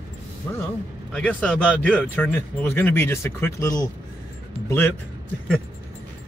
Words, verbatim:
Well, I guess that'll about do it. Turned what was going to be just a quick little blip